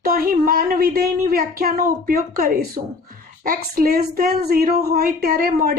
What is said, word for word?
તો અહીં માન વિધેયની વ્યાખ્યાનો ઉપયોગ કરીશું. એક્સ લેસ ધેન ઝીરો હોય ત્યારે મોડેલ